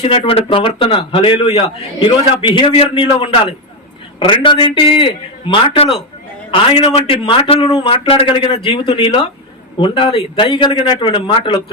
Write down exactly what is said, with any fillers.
ఇచ్చినటువంటి ప్రవర్తన. హల్లెలూయా. ఈరోజు ఆ బిహేవియర్ నీలో ఉండాలి. రెండోది ఏంటి? మాటలు. ఆయన వంటి మాటలను మాట్లాడగలిగిన జీవితం నీలో ఉండాలి. దయగలిగినటువంటి మాటలు.